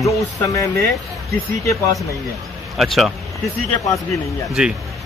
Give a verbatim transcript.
जो उस समय में किसी के पास नहीं है। अच्छा, किसी के पास भी नहीं है जी।